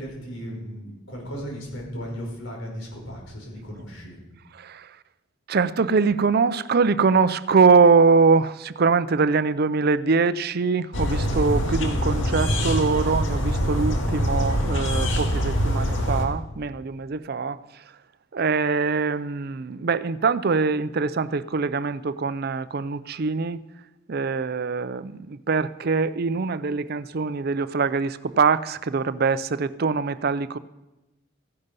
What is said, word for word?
dirti qualcosa rispetto agli Off-Laga Disco Pax, se li conosci. Certo che li conosco, li conosco sicuramente dagli anni duemiladieci, ho visto più di un concerto loro, ne ho visto l'ultimo eh, poche settimane fa, meno di un mese fa. Ehm, beh, intanto è interessante il collegamento con, con Nuccini, eh, perché in una delle canzoni degli Off-Laga Disco Pax, che dovrebbe essere Tono Metallico